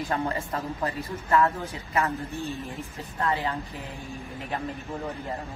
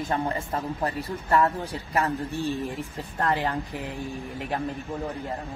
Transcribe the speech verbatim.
Diciamo, è stato un po' il risultato, cercando di rispettare anche i, le gamme di colori che erano